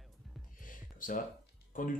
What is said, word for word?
Comme ça, quand du